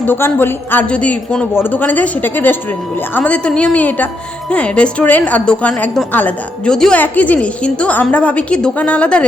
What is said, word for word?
দোকান বলি, আর যদি কোনো বড় দোকানে যায় সেটাকে রেস্টুরেন্ট বলি। আমাদের তো নিয়মই এটা, হ্যাঁ, রেস্টুরেন্ট আর দোকান একদম আলাদা, যদিও একই জিনিস, কিন্তু আমরা ভাবি কি দোকান আলাদা